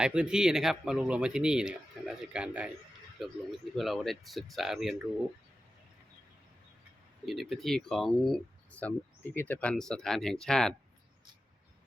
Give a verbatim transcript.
ายพื้นที่นะครับมารวมๆไว้ที่นี่นะครับทางราชการได้รวบรวมไว้ที่เพื่อเราได้ศึกษาเรียนรู้อยู่ในพื้นที่ของพิพิธภัณฑ์สถานแห่งชาติ